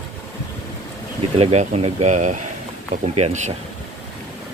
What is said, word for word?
Hindi talaga ako nagpakumpiyansa. Uh,